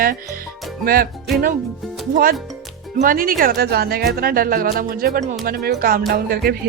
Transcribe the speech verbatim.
मैं you know बहुत मन ही नहीं कर रहा था जाने का, इतना डर लग रहा था मुझे, बट मम्मा ने मेरे को काम डाउन करके